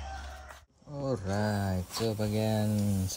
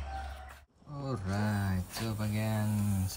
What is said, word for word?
Alright, so bagian